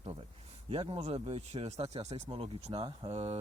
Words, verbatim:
Jak może być stacja sejsmologiczna